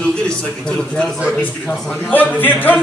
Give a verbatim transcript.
Und wir können